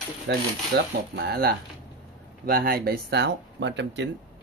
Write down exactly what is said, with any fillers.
Lên dùm shop một mã là ba hai bảy sáu ba trăm chín mươi.